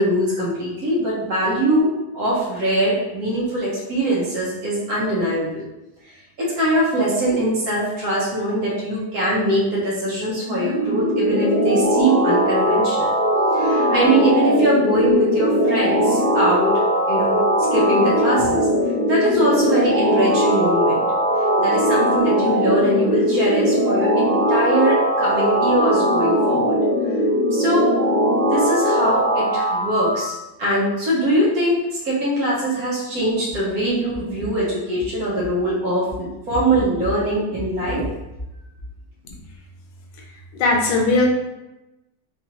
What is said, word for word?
rules completely, but value of rare, meaningful experiences is undeniable. It's kind of lesson in self-trust, knowing that you can make the decisions for your growth even if they seem unconventional. I mean, even if you're going with your friends out, you know, skipping the classes, that is also very enriching moment. That is something that you learn and you will cherish for your entire coming years going forward. So this is how it works. And so do you think skipping classes has changed the way you view education or the role of formal learning in life? That's a real